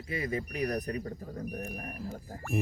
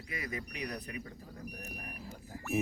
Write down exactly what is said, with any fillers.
இது எப்படி இதை சரிப்படுத்துறது இந்த நிலத்தை?